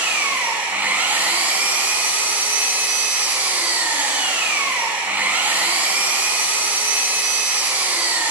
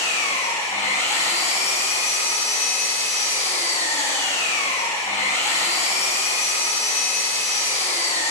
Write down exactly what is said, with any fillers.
(no speech)